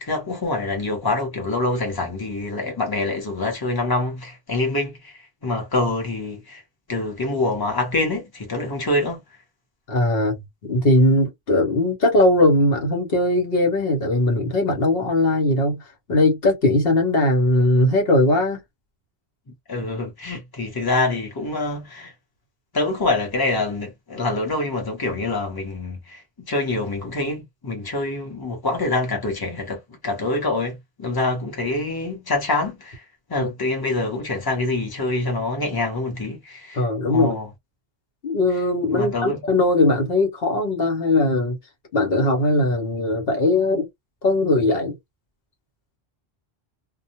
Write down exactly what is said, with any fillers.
Thực ra cũng không phải là nhiều quá đâu, kiểu lâu lâu rảnh rảnh thì lại bạn bè lại rủ ra chơi 5 năm đánh liên minh. Nhưng mà cờ thì từ cái mùa mà Arcane ấy thì tớ lại không chơi nữa. À, thì t- chắc lâu rồi bạn không chơi game ấy, tại vì mình cũng thấy bạn đâu có online gì đâu. Ở đây chắc chuyển sang đánh đàn hết rồi quá. Ừ, thì thực ra thì cũng ờ, tớ cũng không phải là cái này là là lớn đâu, nhưng mà giống kiểu như là mình chơi nhiều mình cũng thấy mình chơi một quãng thời gian cả tuổi trẻ cả cả tớ với cậu ấy, đâm ra cũng thấy chán chán. À, tự nhiên bây giờ cũng chuyển sang cái gì chơi cho nó nhẹ nhàng hơn một tí. Ờ đúng rồi. Ồ, Ừ, mà bánh tớ bánh piano thì bạn thấy khó không ta, hay là bạn tự học, hay là phải có người dạy?